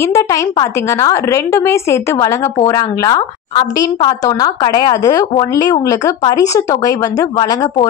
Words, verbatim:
இந்த டைம் பாத்தீங்கன்னா ரெண்டுமே சேர்த்து வழங்க போறாங்களா அப்படின்னு பார்த்தோம்னா கிடையாது. ஒன்லி உங்களுக்கு பரிசு தொகை வந்து வழங்க போற